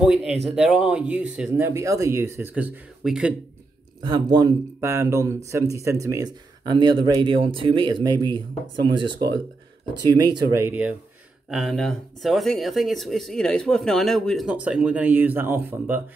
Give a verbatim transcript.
point is that there are uses, and there'll be other uses, because we could have one band on seventy centimeters and the other radio on two meters. Maybe someone's just got a, a two meter radio, and uh, so I think I think it's it's you know it's worth now. I know we, it's not something we're going to use that often, but